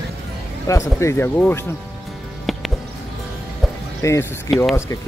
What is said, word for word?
Praça três de agosto. Tem esses quiosques aqui.